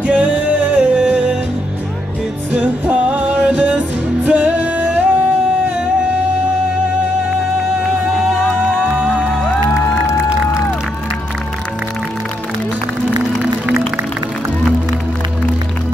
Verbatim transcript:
again. It's the hardest thing.